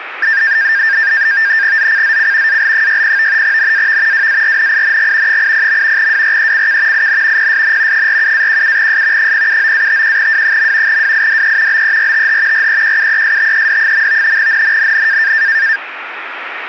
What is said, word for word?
(no speech)